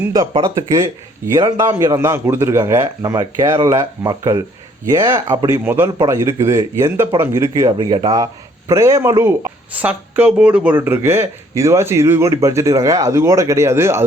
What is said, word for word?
இந்த படத்துக்கு இரண்டாம் இடம் தான் கொடுத்துருக்காங்க நம்ம கேரள மக்கள். ஏன் அப்படி முதல் படம் இருக்குது, எந்த படம் இருக்குது அப்படின்னு கேட்டால் பிரேமலு சக்க போர்டு போட்டுட்ருக்கு. இதுவாச்சும் இருபது கோடி பட்ஜெட்டுறாங்க, அது கூட கிடையாது.